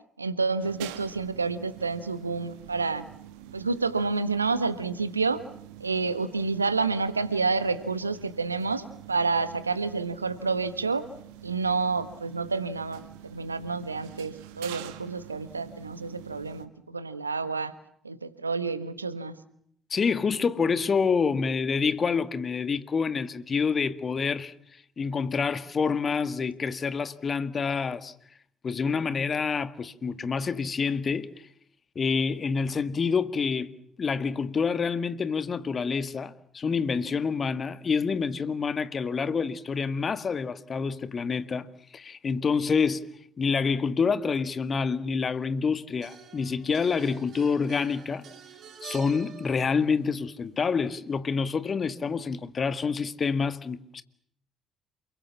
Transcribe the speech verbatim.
Entonces justo siento que ahorita está en su boom para, pues justo como mencionamos al principio, eh, utilizar la menor cantidad de recursos que tenemos para sacarles el mejor provecho y no, pues no terminamos, terminarnos de antes todos los recursos que ahorita tenemos ese problema, tipo con el agua, el petróleo y muchos más. Sí, justo por eso me dedico a lo que me dedico, en el sentido de poder encontrar formas de crecer las plantas pues de una manera pues mucho más eficiente, eh, en el sentido que la agricultura realmente no es naturaleza, es una invención humana, y es la invención humana que a lo largo de la historia más ha devastado este planeta. Entonces, ni la agricultura tradicional, ni la agroindustria, ni siquiera la agricultura orgánica son realmente sustentables. Lo que nosotros necesitamos encontrar son sistemas que